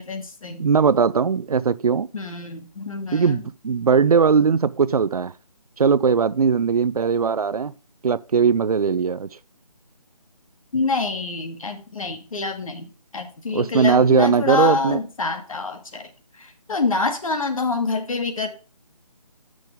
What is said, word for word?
Parents thing. मैं बताता हूँ ऐसा क्यों, हम्म क्योंकि हम्म बर्थडे वाले दिन सबको चलता है। चलो कोई बात नहीं, जिंदगी में पहली बार आ रहे हैं, क्लब के भी मजे ले लिया आज। नहीं ac- नहीं, क्लब नहीं। एक्चुअली उसमें क्लब नाच ना गाना थोड़ा करो अपने। ज्यादा हो जाए। तो नाच गाना तो हम घर पे भी कर